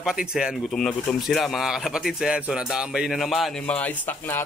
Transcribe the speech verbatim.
Kapatid, so yan, gutom na gutom sila mga kalapatid. So yan, so nadamay na naman yung mga stock natin.